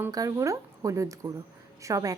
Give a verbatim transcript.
লঙ্কার গুঁড়ো, হলুদ গুঁড়ো সব এক